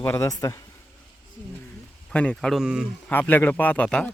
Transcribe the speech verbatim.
जबरदस्त फणी काढून आपल्याकडे पाहत होता.